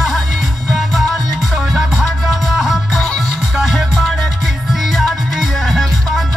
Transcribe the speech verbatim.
(no speech)